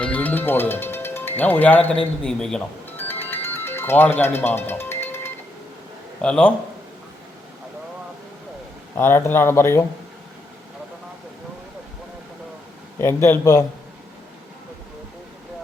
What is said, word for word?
വീണ്ടും കോൾ വരും. ഞാൻ ഒരാളെ തന്നെ ഇന്ന് നിയമിക്കണം കോൾ എടുക്കാൻ വേണ്ടി മാത്രം. ഹലോ, ആരാട്ടനാണ്, പറയൂ. എന്ത് ഹെൽപ്പ്?